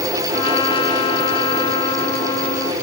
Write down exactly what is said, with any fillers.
(no speech)